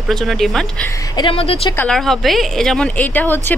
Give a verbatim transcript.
প্রচন্ড ডিমান্ড। এটার মধ্যে হচ্ছে কালার হবে, যেমন এইটা হচ্ছে